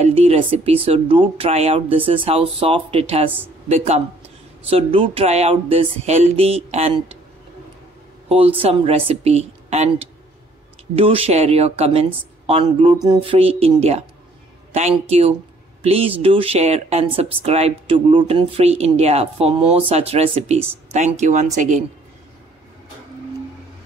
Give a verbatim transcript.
healthy recipe. So do try out. This is how soft it has become. So do try out this healthy and wholesome recipe, and do share your comments on Gluten Free India. Thank you. Please do share and subscribe to Gluten Free India for more such recipes. Thank you once again.